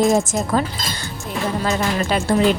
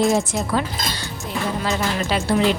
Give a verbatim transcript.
হয়ে গেছে এখন। তো এবার আমার রান্নাটা একদম রেডি।